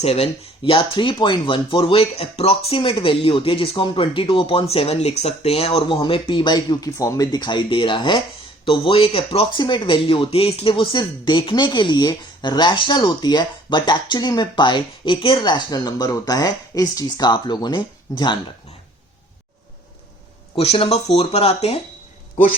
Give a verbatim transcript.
Seven या three point one four वो एक अप्रॉक्सीमेट वैल्यू होती है जिसको हम ट्वेंटी टू अपॉन सेवन लिख सकते हैं और वो हमें पी बाई क्यू की फॉर्म में दिखाई दे रहा है, तो वो एक अप्रॉक्सीमेट वैल्यू होती है, इसलिए वो सिर्फ देखने के लिए रैशनल होती है, बट एक्चुअली में पाई एक इरैशनल नंबर होता है। इस चीज का आप लोगों ने ध्यान रखना है। क्वेश्चन नंबर फोर पर आते हैं।